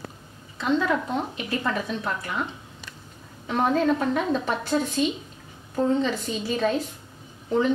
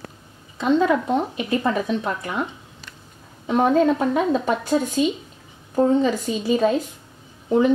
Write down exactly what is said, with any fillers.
கந்தரப்பம் எப்படி பண்ணுறதுன்னு பார்க்கலாம். நம்ம வந்து என்ன பண்ணலாம், இந்த பச்சரிசி, புழுங்கரிசி, இட்லி ரைஸ், உளுந்து